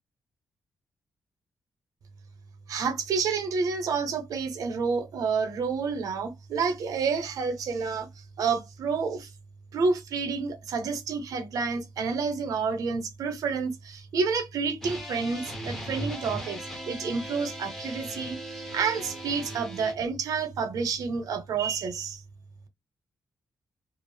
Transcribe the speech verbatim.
Artificial intelligence also plays a ro- uh, role now, like A I helps in a, a pro- proofreading, suggesting headlines, analyzing audience preference, even a predicting trends, uh, trending topics. It improves accuracy and speeds up the entire publishing uh, process.